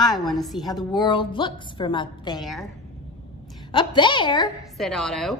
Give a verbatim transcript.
I want to see how the world looks from up there. Up there, said Otto.